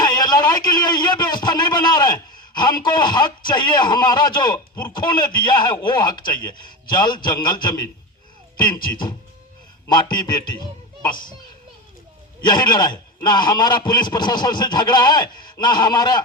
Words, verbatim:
ये लड़ाई के लिए ये व्यवस्था नहीं बना रहे। हमको हक चाहिए, हमारा जो पुरखों ने दिया है वो हक चाहिए। जल, जंगल, जमीन, तीन चीज, माटी, बेटी, बस यही लड़ाई। ना हमारा पुलिस प्रशासन से झगड़ा है, ना हमारा